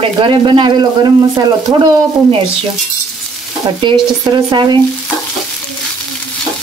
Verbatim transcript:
આપણે ઘરે બનાવેલો ગરમ મસાલો થોડોક ઉમેરશું, ટેસ્ટ સરસ આવે।